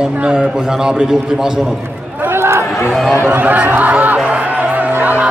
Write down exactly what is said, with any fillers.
on põhjanaabrid juhtima asunud. põhjanaaber on täpselt